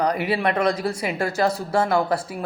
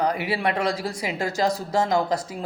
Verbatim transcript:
Indian meteorological सेंटरच्या सुद्धा नावकास्टिंग